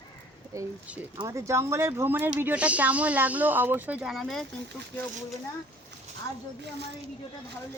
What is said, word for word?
এই আমাদের জঙ্গলের ভ্রমণের ভিডিওটা কেমন লাগলো অবশ্যই জানাবে, কিন্তু কেউ ভুলবে না। আর যদি আমার এই ভিডিওটা ভালো